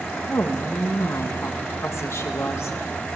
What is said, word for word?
Oh, mm, how fussy she was.